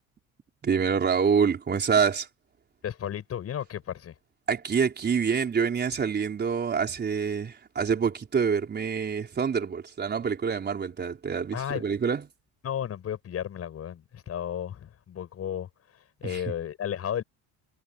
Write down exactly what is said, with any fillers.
Dímelo, Raúl, ¿cómo estás? Despablito, ¿bien o qué, parce? Aquí, aquí, bien. Yo venía saliendo hace, hace poquito de verme Thunderbolts, la nueva película de Marvel. ¿Te, te has visto esa Ay, película? no, no puedo pillármela, weón. He estado un poco eh, alejado del...